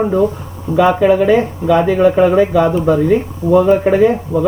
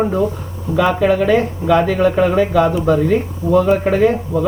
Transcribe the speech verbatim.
ಒಂದು ಗಾ ಕೆಳಗಡೆ ಗಾದೆಗಳ ಕೆಳಗಡೆ ಗಾದು ಬರೀರಿ. ಉವಗಳ ಕೆಳಗೆ